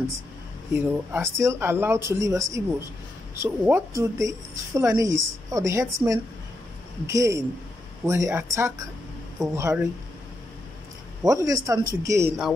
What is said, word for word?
you know, are still allowed to live as Igbos. So what do the Fulanis or the headsmen gain when they attack Buhari? What do they stand to gain?